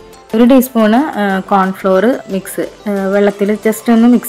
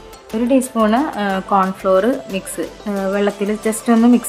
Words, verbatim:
ഒരു teaspoon cornflour mix വെള്ളത്തിൽ just ഒന്ന് മിക്സ്